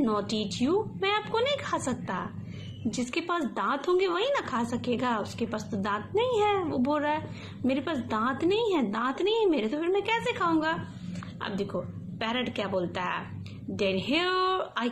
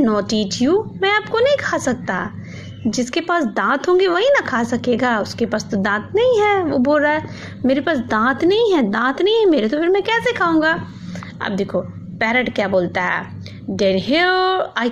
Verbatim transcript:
Naughty chew, मैं आपको नहीं खा सकता। जिसके पास दांत होंगे वही ना खा सकेगा, उसके पास तो दांत नहीं है। वो बोल रहा है मेरे पास दांत नहीं है, दांत नहीं है मेरे, तो फिर मैं कैसे खाऊंगा। अब देखो पैरट क्या बोलता है, देन हियर आई